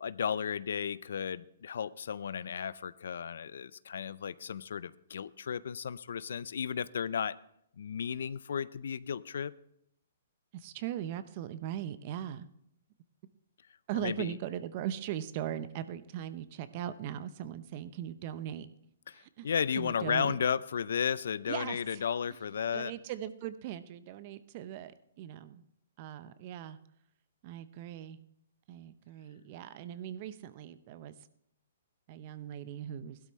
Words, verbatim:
a dollar a day could help someone in Africa, and it's kind of like some sort of guilt trip in some sort of sense, even if they're not meaning for it to be a guilt trip. That's true, you're absolutely right, yeah. Or like when you go Maybe to the grocery store and every time you check out now, someone's saying, "Can you donate? Yeah, do you Can you wanna round donate?" up for this and donate a Yes. dollar for Donate that? to the food pantry, donate to the you know, uh, yeah, I agree, I agree, yeah, and I mean, recently, there was a young lady whose